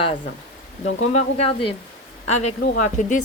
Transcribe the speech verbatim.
Donc on va regarder avec l'oracle des